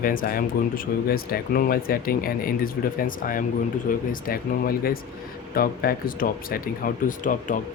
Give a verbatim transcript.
Friends, I am going to show you guys Technomobile setting, and in this video friends I am going to show you guys Technomobile guys talkback stop setting, how to stop talk